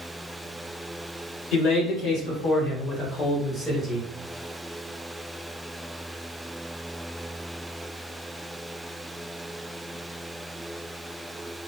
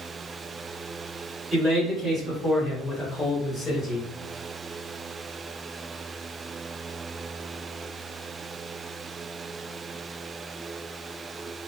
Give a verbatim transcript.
He laid the case before him with a cold lucidity.